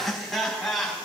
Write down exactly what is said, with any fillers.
(no speech)